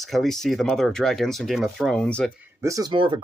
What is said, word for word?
Khaleesi, the Mother of Dragons from Game of Thrones. This is more of a